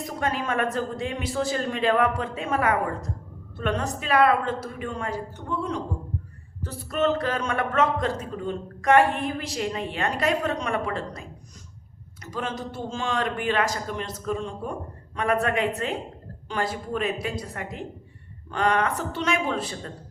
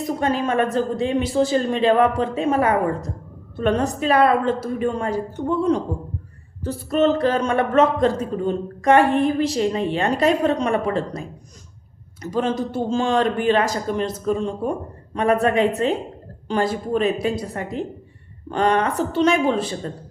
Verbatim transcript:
सुखाने मला जगू दे, मी सोशल मीडिया वापरते, मला आवडतं. तुला नसतील आवडत तू व्हिडिओ माझे, तू बघू नको, तू स्क्रोल कर, मला ब्लॉक कर तिकडून, काहीही विषय नाही आहे आणि काही फरक मला पडत नाही. परंतु तू मर बीर अशा कमेंट्स करू नको. मला जगायचं आहे, माझी पोरं आहेत त्यांच्यासाठी. असं तू नाही बोलू शकत.